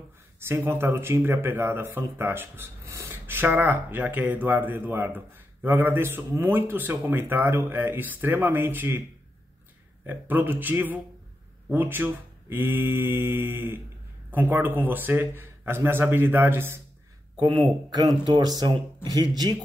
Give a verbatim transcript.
sem contar o timbre e a pegada fantásticos. Xará, já que é Eduardo e Eduardo, eu agradeço muito o seu comentário, é extremamente é, produtivo, útil e concordo com você. As minhas habilidades como cantor são ridículas.